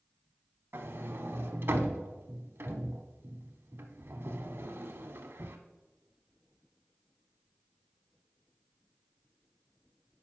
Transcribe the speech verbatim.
(no speech)